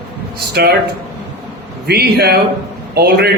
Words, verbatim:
Start. We have already